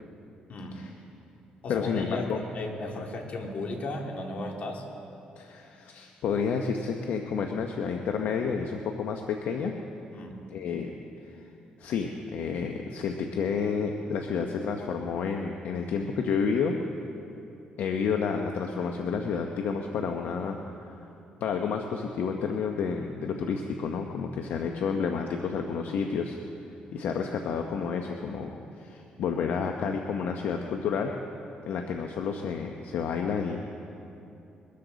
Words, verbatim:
Mm. O sea, Pero sin pondrías que embargo, hay mejor gestión pública en donde vos estás. podría decirse que como es una ciudad intermedia y es un poco más pequeña, Mm. eh, sí, eh, sentí que la ciudad se transformó en, en el tiempo que yo he vivido. He vivido la, la transformación de la ciudad, digamos, para una, para algo más positivo en términos de, de lo turístico, ¿no? Como que se han hecho emblemáticos algunos sitios y se ha rescatado como eso, como volver a Cali como una ciudad cultural en la que no solo se, se baila